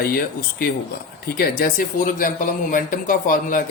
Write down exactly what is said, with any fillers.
ये उसके होगा। ठीक है, जैसे फॉर एग्जांपल हम मोमेंटम का फार्मूला